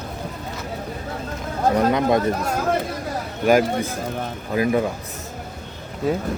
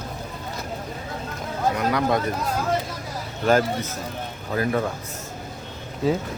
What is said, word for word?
আমার নাম বাজে দিছি, লাইভ দিছি হরিন্দ্র রাজ।